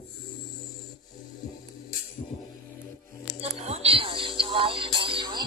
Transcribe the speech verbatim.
The Bluetooth device is ready.